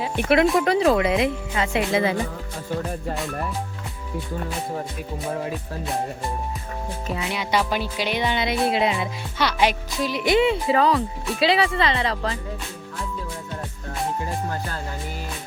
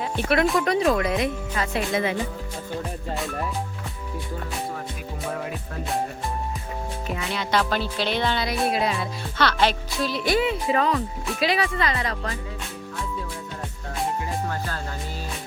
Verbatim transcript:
इकडून कुठून रोड आहे रे ह्या साईडला जायला? असोड्यात जायला तिथून वरती कुंभारवाडीत पण जायला रोड. ओके, आणि आता आपण इकडे जाणार आहे की इकडे जाणार? हा ऍक्च्युली ए रॉंग, इकडे कसं जाणार आपण?